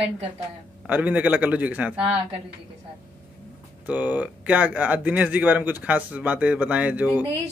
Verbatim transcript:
करता है अरविंद अकेला कल्लू जी के साथ। हाँ, कल्लू जी के साथ। तो क्या दिनेश जी के बारे में कुछ खास बातें बताएं जो